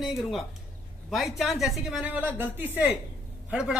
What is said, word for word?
नहीं करूंगा। By chance जैसे कि मैंने बोला गलती से हड़बड़ा